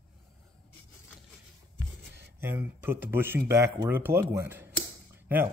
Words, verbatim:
and put the bushing back where the plug went. Now,